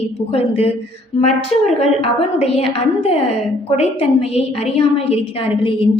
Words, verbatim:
புகழ்ந்து மற்றவர்கள் அவனுடைய அந்த கொடைத்தன்மையை அறியாமல் இருக்கிறார்களே என்று